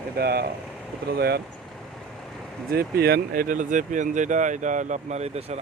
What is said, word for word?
এটা পুত্রদয়ার জেপিএন, এটা হলো জেপিএন যেটা এটা হলো আপনার এই দেশের